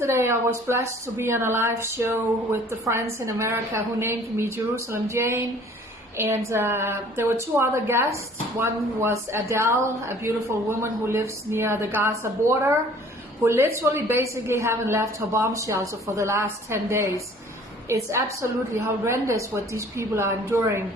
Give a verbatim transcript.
Today I was blessed to be on a live show with the friends in America who named me Jerusalem Jane, and uh, there were two other guests. One was Adele, a beautiful woman who lives near the Gaza border, who literally basically haven't left her bomb shelter for the last ten days. It's absolutely horrendous what these people are enduring.